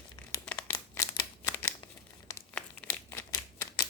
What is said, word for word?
(no speech)